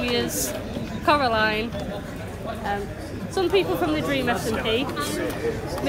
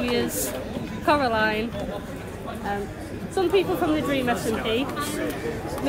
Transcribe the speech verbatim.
Here's Coraline, um, some people from the Dream S and P.